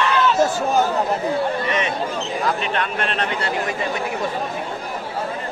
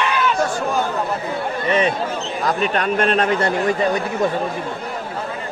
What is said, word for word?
আপনি টানবেন আমি জানি ওই ওইদিকে বসে